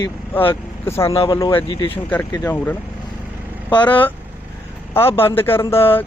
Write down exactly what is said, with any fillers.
ਕਿਸਾਨਾਂ ਵੱਲੋਂ ਐਜੀਟੇਸ਼ਨ ਕਰਕੇ ਜਾਂ ਹੋਰ ਹੈ ਨਾ, ਪਰ ਆ ਬੰਦ ਕਰਨ ਦਾ